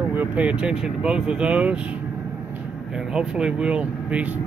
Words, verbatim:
We'll pay attention to both of those, and hopefully we'll be